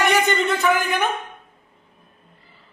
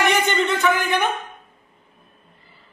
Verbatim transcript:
Video ছাড়েনি কেন?